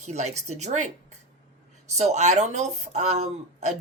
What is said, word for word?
he likes to drink. So I don't know if um, a